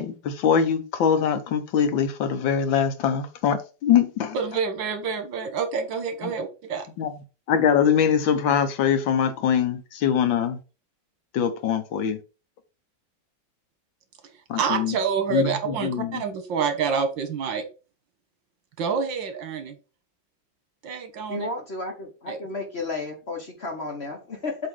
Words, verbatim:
before you close out completely for the very last time. All right. very, very, very, very. Okay, go ahead, go ahead. What you got? I got a mini surprise for you from my queen. She wanna do a poem for you. I told her that I wasn't crying before I got off his mic. Go ahead, Ernie. If you want to, I can I can make you laugh before she come on now.